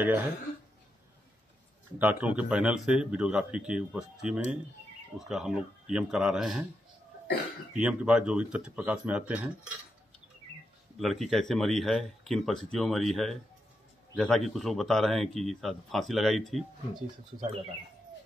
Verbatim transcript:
गया है। डॉक्टरों के पैनल से वीडियोग्राफी की उपस्थिति में उसका हम लोग पीएम करा रहे हैं। पीएम के बाद जो भी तथ्य प्रकाश में आते हैं, लड़की कैसे मरी है, किन परिस्थितियों में मरी है, जैसा कि कुछ लोग बता रहे हैं कि शायद फांसी लगाई थी जी, सुसाइड बता रहे हैं।